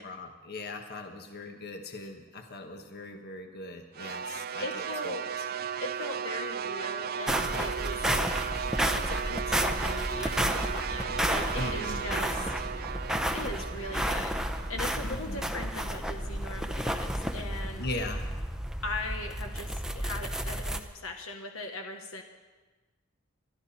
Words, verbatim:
Yeah, I thought it was very good too. I thought it was very, very good. Yes. I it, felt, it felt very real. And it was, it was really good. And it's a little different than what Disney normally is. And yeah. I have just had an obsession with it ever since